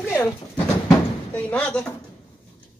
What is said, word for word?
Não tem nada.